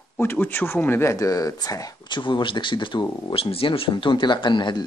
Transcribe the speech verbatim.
وتشوفوا من بعد تصحيح وتشوفوا واش داكشي درتو واش مزيان، واش فهمتو انطلاقا من هاد